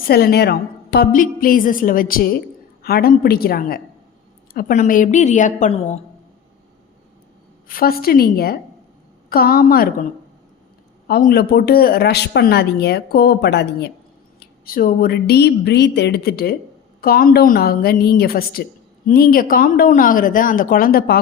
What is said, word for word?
சில நேரம் பப்ளிக் பிளேசஸில் வச்சு அடம் பிடிக்கிறாங்க. அப்போ நம்ம எப்படி ரியாக்ட் பண்ணுவோம்? ஃபஸ்ட்டு நீங்கள் காமாக இருக்கணும். அவங்கள போட்டு ரஷ் பண்ணாதீங்க, கோவப்படாதீங்க. ஸோ ஒரு டீப் ப்ரீத் எடுத்துகிட்டு காம் டவுன் ஆகுங்க. நீங்கள் ஃபஸ்ட்டு நீங்கள் காம் டவுன் ஆகிறத அந்த குழந்தை பார்க்க